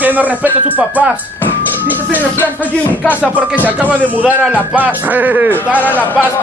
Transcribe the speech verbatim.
que no respeta a sus papás. Dice en el plan, estoy en mi casa porque se acaba de mudar a La Paz. Mudar a La Paz.